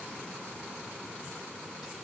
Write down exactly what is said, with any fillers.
(no speech)